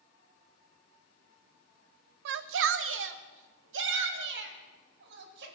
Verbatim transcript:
We'll kill you! Get out of here! We'll kick